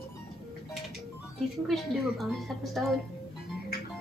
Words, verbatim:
Do you think we should do a bonus episode?